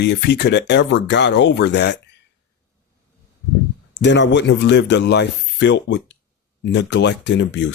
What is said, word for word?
If he could have ever got over that, then I wouldn't have lived a life filled with neglect and abuse.